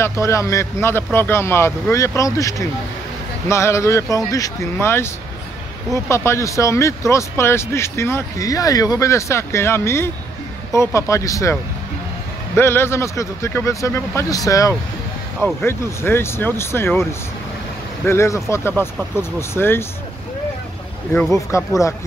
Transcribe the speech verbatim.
Aleatoriamente, nada programado. Eu ia para um destino. Na realidade eu ia para um destino, mas o Papai do Céu me trouxe para esse destino aqui. E aí, eu vou obedecer a quem? A mim ou o Papai do Céu? Beleza, meus queridos, eu tenho que obedecer ao meu Papai do Céu, ao Rei dos Reis, Senhor dos Senhores. Beleza, um forte abraço para todos vocês. Eu vou ficar por aqui.